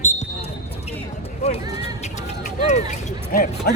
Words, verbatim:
Hey,